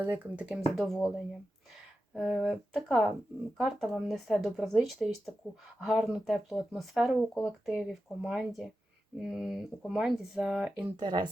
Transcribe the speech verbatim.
великим таким задоволенням. Така карта вам несе доброзичливість, таку гарну, теплу атмосферу у колективі, в команді, у команді за інтерес.